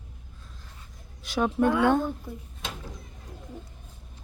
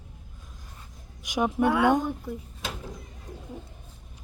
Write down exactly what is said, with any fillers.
সব মেঘলা।